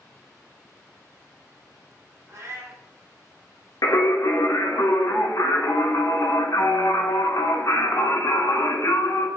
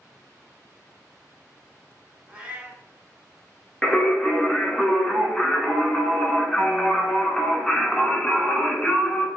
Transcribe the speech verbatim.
(no speech)